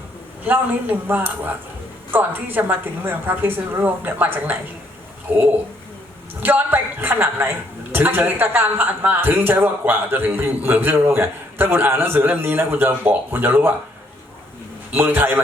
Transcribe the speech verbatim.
เล่านิดนึงว่าว่าก่อนที่จะมาถึงเมืองพระพิษณุโลกเนี่ยมาจากไหนโอ้ย้อนไปขนาดไหนถึงใช้ตการผ่านมาถึงใช้ว่ากว่าจะถึงเมืองพิษณุโลกไงถ้าคุณอ่านหนังสือเล่มนี้นะคุณจะบอกคุณจะรู้ว่าเมืองไทย